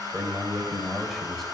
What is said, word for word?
for anyone working in irish, it was